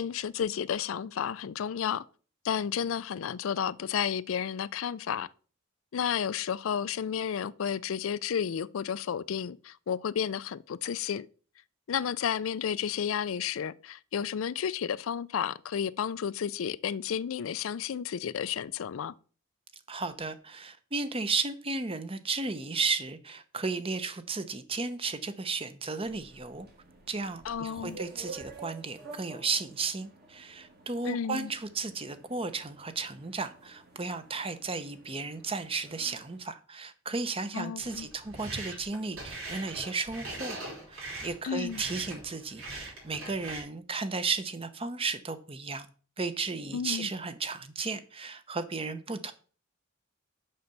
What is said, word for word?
坚持自己的想法很重要，但真的很难做到不在意别人的看法。那有时候身边人会直接质疑或者否定，我会变得很不自信。那么在面对这些压力时，有什么具体的方法可以帮助自己更坚定地相信自己的选择吗？好的，面对身边人的质疑时，可以列出自己坚持这个选择的理由，这样你会哦，对自己的观点更有信心。多关嗯，注自己的过程和成长，不要太在意别人暂时的想法。可以想想自己哦，通过这个经历有哪些收获，也可以嗯提醒自己，每个人看待事情的方式都不一样，被质疑其嗯。实很常见，和别人不同。